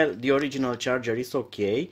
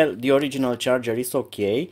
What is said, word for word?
The original charger is okay.